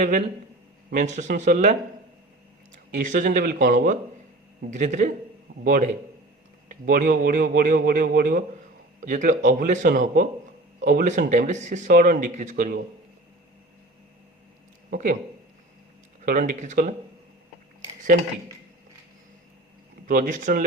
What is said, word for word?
level menstruation सरला oestrogen level कौन हम धीरे धीरे बढ़े बढ़ियो बढ़ियो बढ़ियो बढ़ियो बढ़ियो जिते ओव्युलेशन हम ओव्युलेशन टाइम रे सी sudden decrease करिवो okay sudden decrease कले सेमती प्रोजेस्टेरोन